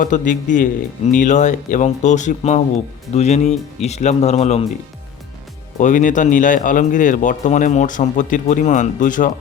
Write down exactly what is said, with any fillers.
গত দিক দিয়ে নিলয় এবং তৌসিফ মাহবুব দুজনই ইসলাম ধর্মাবলম্বী। অভিনেতা নিলয় আলমগীরের বর্তমানে মোট সম্পত্তির পরিমাণ দুইশো